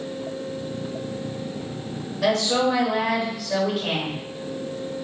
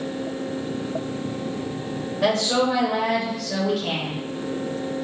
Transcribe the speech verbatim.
That's so, my lad, so we can.